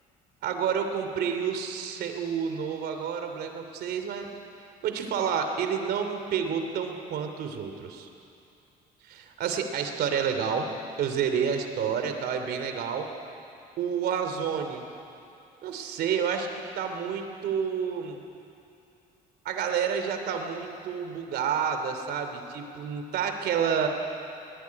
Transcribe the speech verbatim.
Agora eu comprei o, o novo agora, Black Ops seis, mas vou te falar, ele não me pegou tão quanto os outros. Assim, a história é legal, eu zerei a história, tá, é bem legal. O Warzone, não sei, eu acho que tá muito... A galera já tá muito bugada, sabe? Tipo, não tá aquela